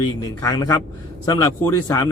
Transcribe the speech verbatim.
อีกหนึ่งครั้งนะครับสำหรับคู่ที่สาม